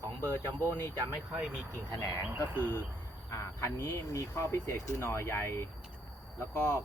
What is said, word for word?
ของเบอร์จัมโบ้นี่จะไม่ค่อยมีกิ่งแขนงก็คืออ่าพันธุ์นี้มีข้อพิเศษคือหน่อใหญ่แล้วก็